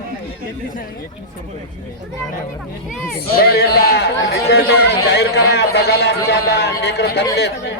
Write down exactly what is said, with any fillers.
जाहीर करा बघायला अंगीकृत